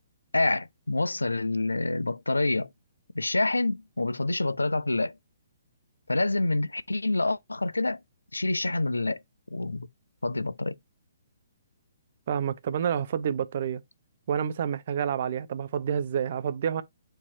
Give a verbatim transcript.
قاعد موصل ال- البطاريه بالشاحن وما بتفضيش البطاريه بتاعت اللاب. فلازم من حين لاخر كده تشيل الشاحن من اللاب وتفضي البطاريه. فاهمك. طب انا لو هفضي البطاريه وانا مثلا محتاج العب عليها، طب هفضيها ازاي؟ هفضيها